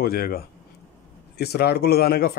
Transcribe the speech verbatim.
हो जाएगा। इस राड को लगाने का